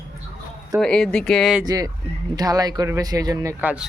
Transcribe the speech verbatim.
তো এদিকে যে ঢালাই করবে সেই জন্য কাজ